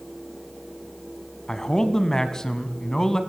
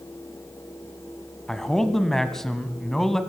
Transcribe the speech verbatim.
I hold the maxim no less